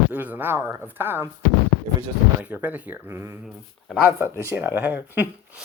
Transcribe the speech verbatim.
lose an hour of time if it's just a manicure pedicure. Mm-hmm. And I fucked the shit out of her.